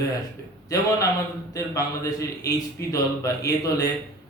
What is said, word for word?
আসবে। যেমন আমাদের বাংলাদেশের এইচপি দল বা এ দলে